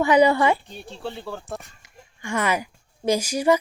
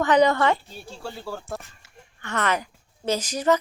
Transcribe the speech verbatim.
ভালো হয়। আর বেশিরভাগ